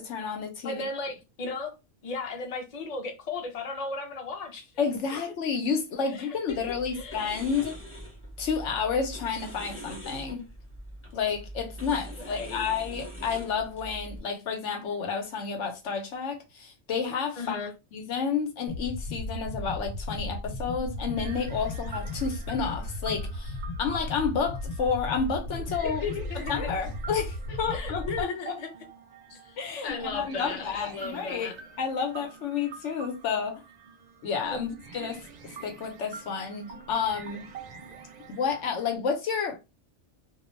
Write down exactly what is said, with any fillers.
turn on the T V. And then, like, you know, yeah, and then my food will get cold if I don't know what I'm gonna watch. Exactly. You like you can literally spend two hours trying to find something. Like, it's nuts. Like, I I love when, like, for example, what I was telling you about Star Trek. They have five Mm-hmm. seasons, and each season is about like twenty episodes, and then they also have two spin-offs. Like, I'm like, I'm booked for, I'm booked until September. I And I love love that. I that. love Right. that. I love that for me too. So, yeah, I'm just gonna s- stick with this one. Um, what, el- like, what's your